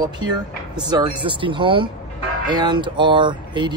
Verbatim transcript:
Up here, this is our existing home and our A D